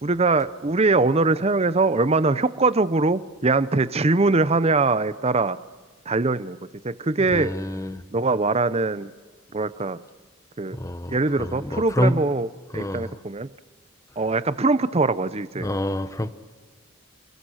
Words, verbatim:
우리가 우리의 언어를 사용해서 얼마나 효과적으로 얘한테 질문을 하냐에 따라 달려있는 거지. 이제 그게 음... 너가 말하는 뭐랄까 그 어... 예를 들어서 뭐 프로그래머의 프롬... 입장에서 어... 보면 어 약간 프롬프터라고 하지 이제. 어, 프롬...